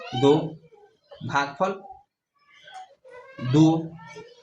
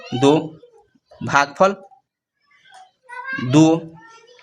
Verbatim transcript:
दो भागफल दो